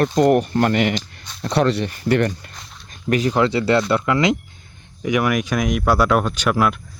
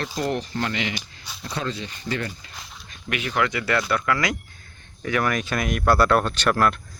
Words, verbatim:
অল্প মানে খরচে দেবেন, বেশি খরচে দেওয়ার দরকার নেই। এই যেমন এইখানে এই পাতাটাও হচ্ছে আপনার